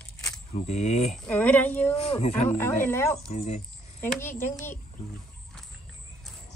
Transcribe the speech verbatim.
ดีเออได้อยู่เอาเอาเห็นแล้วยังยีกยังยีก